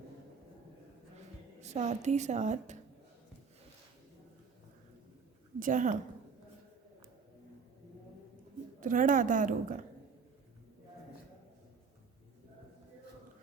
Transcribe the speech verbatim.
साथ ही साथ जहाँ दृढ़ आधार होगा